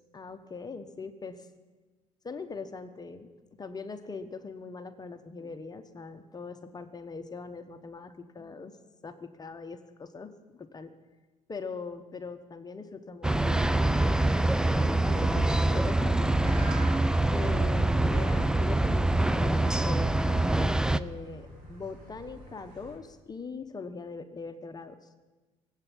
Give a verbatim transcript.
Ah, ok, sí, pues suena interesante. También es que yo soy muy mala para las ingenierías, o sea, toda esa parte de mediciones, matemáticas aplicada y estas cosas, brutal. Pero, pero también disfruto mucho. Eh, Botánica dos y zoología de, de vertebrados.